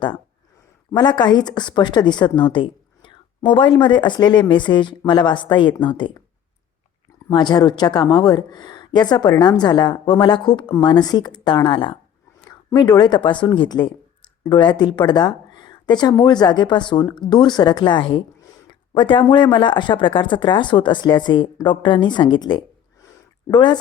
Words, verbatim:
होता. मला काहीच स्पष्ट दिसत नव्हते. मोबाईलमध्ये असलेले मेसेज मला वाचता येत नव्हते. माझ्या रोजच्या कामावर याचा परिणाम झाला व मला खूप मानसिक ताण आला. मी डोळे तपासून घेतले. डोळ्यातील पडदा त्याच्या मूळ जागेपासून दूर सरकला आहे व त्यामुळे मला अशा प्रकारचा त्रास होत असल्याचे डॉक्टरांनी सांगितले. डोळ्याचा